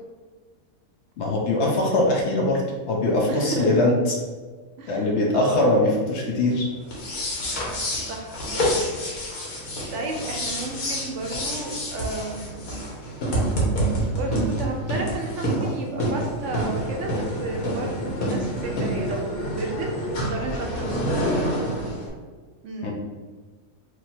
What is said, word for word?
ما هو بيبقى الفقرة الأخيرة برضه، هو بيبقى في نص الإيفنت، يعني اللي بيتأخر ما بيفوتوش كتير. صح. طيب احنا ممكن برضو آه، برضو كنت هقترح ان احنا ممكن يبقى باستا او كده، بس برضو في ناس فكرة هي لو بردت طب انت هتحط. مم.